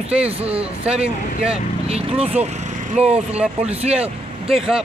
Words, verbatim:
Ustedes uh, saben, ya incluso los, la policía deja